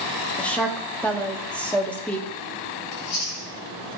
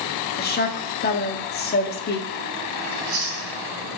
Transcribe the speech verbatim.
a sharp fellow, so to speak.